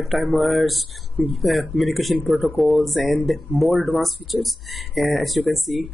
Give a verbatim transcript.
timers, uh, communication protocols, and more advanced features. Uh, as you can see,